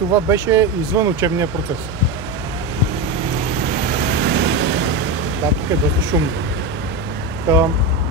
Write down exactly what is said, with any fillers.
Това беше извън учебния процес. Да, тук е доста шумно. Та,